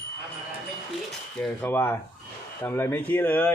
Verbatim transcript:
เจอเขาว่าทำอะไรไม่คิดเลย